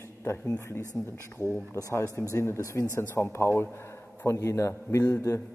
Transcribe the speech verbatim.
dahinfließenden Strom. Das heißt im Sinne des Vinzenz von Paul von jener Milde,